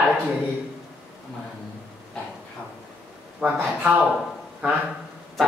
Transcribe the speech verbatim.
ได้กี่นาทีประมาณแปดเท่าวันแปดเท่าฮะ